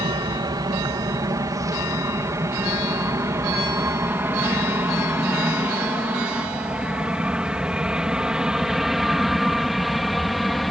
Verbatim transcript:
(no speech)